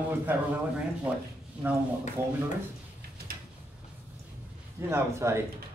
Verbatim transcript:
With parallelograms, like knowing what the formula is. You know, say